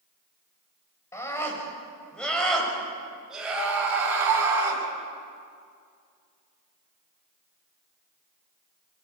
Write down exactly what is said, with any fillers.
(no speech)